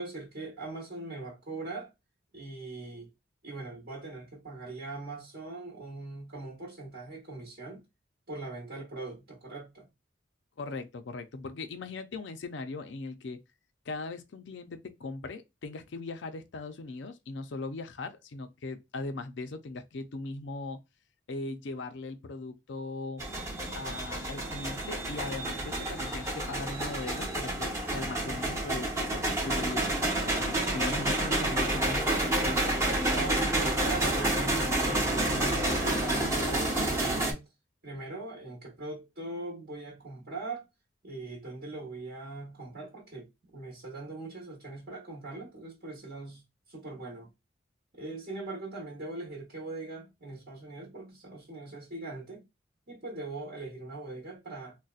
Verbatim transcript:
ser que Amazon me va a cobrar y, y bueno, voy a tener que pagarle a Amazon un, como un porcentaje de comisión por la venta del producto, ¿correcto? Correcto, correcto. Porque imagínate un escenario en el que cada vez que un cliente te compre, tengas que viajar a Estados Unidos y no solo viajar, sino que además de eso tengas que tú mismo eh, llevarle el producto a- al cliente y además de eso también tienes que pagar una bodega para que almacene el producto para que tú, si no es mucho dinero que tienes que eh, que pagar adicionalmente. Primero, ¿en qué producto voy a comprar y dónde lo voy a comprar? Porque me está dando muchas opciones para comprarlo, entonces por ese lado es súper bueno. Eh, sin embargo, también debo elegir qué bodega en Estados Unidos porque Estados Unidos es gigante y pues debo elegir una bodega para